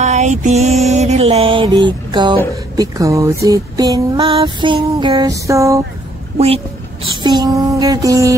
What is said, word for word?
I didn't let it go because it's been my finger, so which finger did